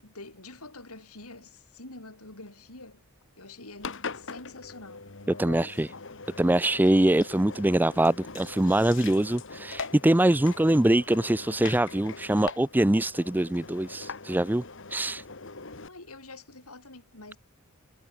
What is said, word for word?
de, de fotografia, cinematografia, eu achei ele sensacional. Eu também achei. Eu também achei, eh, foi muito bem gravado. É um filme maravilhoso. E tem mais um que eu lembrei, que eu não sei se você já viu, chama O Pianista de dois mil e dois. Você já viu? Ai, eu já escutei falar também, mas